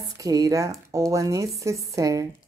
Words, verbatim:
Frasqueira ou a necessaire